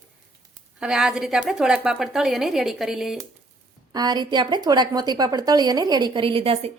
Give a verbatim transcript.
હવે આ જ રીતે આપણે થોડાક પાપડ તળી અને રેડી કરી લઈએ। આ રીતે આપણે થોડાક મોતી પાપડ તળી અને રેડી કરી લીધા છે।